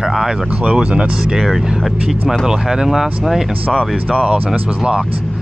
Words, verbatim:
Her eyes are closed and that's scary. I peeked my little head in last night and saw these dolls and this was locked.